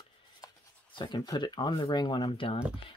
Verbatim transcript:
So I can put it on the ring when I'm done.